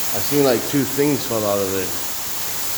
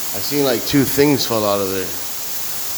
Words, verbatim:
I seen like two things fall out of it.